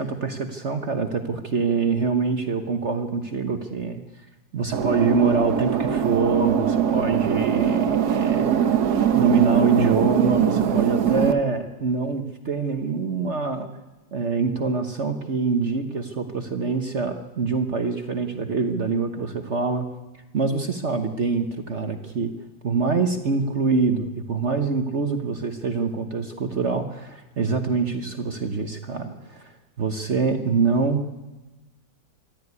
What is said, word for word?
a tua percepção, cara, até porque realmente eu concordo contigo que você pode morar o tempo que for, você pode é, dominar o idioma, você pode até não ter nenhuma é, entonação que indique a sua procedência de um país diferente daquele, da língua que você fala, mas você sabe dentro, cara, que por mais incluído e por mais incluso que você esteja no contexto cultural, é exatamente isso que você disse, cara. Você não